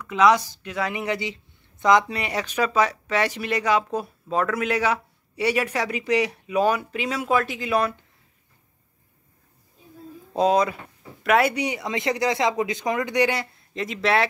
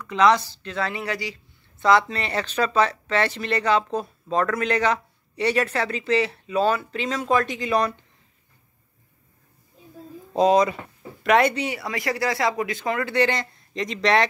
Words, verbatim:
Class designing है जी। साथ में एक्स्ट्रा पैच मिलेगा आपको, बॉर्डर मिलेगा। एजेड फैब्रिक पे लॉन, प्रीमियम क्वालिटी की लॉन। और प्राइस भी हमेशा की तरह से आपको डिस्काउंटेड दे रहे हैं। ये जी बैक